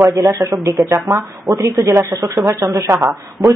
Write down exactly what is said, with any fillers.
জেলা শাসক ডি কে চাকমা অতিরিক্ত জেলা শাসক সুভাষ চন্দ্র সাহা